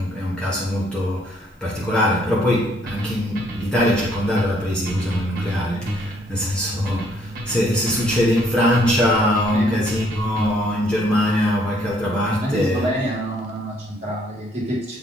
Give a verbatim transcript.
è un caso molto particolare, però poi anche in L'Italia c'è circondata da paesi che usano il nucleare, nel senso se, se succede in Francia un casino, in Germania o qualche altra parte... In Slovenia hanno una centrale che, che